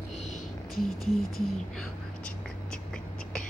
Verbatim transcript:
Di di di. Cik cik cik.